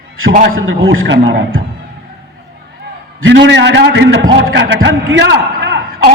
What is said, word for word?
सुभाष चंद्र बोस का नारा था, जिन्होंने आजाद हिंद फौज का गठन किया